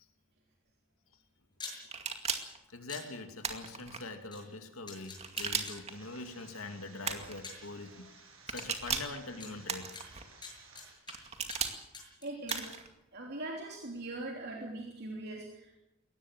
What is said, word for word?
Exactly, it's a constant cycle of discovery leading to innovations and the drive to explore is such a fundamental human trait. It is. Uh, we are just weird uh, to be curious.